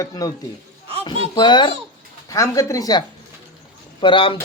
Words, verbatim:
नव्हते पर थांब ग त्रिशा पर आम